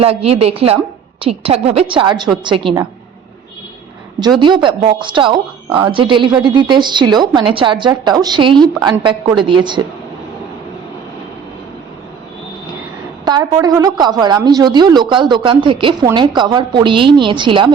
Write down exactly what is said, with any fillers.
লাগিয়ে দেখলাম ঠিকঠাকভাবে চার্জ হচ্ছে কিনা। যদিও বক্সটাও যে ডেলিভারি দিতে এসেছিল মানে চার্জারটাও সেই আনপ্যাক করে দিয়েছে। তারপরে হলো কভার। আমি যদিও লোকাল দোকান থেকে ফোনের কভার পরিয়েই নিয়েছিলাম